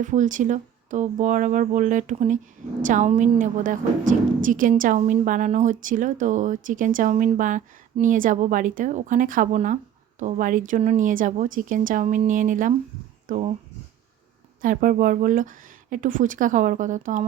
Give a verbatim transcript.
ফুল ছিল। তো বর আবার বললো একটুখানি চাউমিন নেব, দেখো চিকেন চাউমিন বানানো হচ্ছিল। তো চিকেন চাউমিন বা নিয়ে যাব বাড়িতে, ওখানে খাবো না, তো বাড়ির জন্য নিয়ে যাব। চিকেন চাউমিন নিয়ে নিলাম। তো তারপর বর বলল একটু ফুচকা খাওয়ার কথা। তো